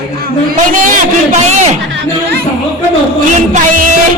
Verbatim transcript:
ไปเนี่ยกินไปกินไป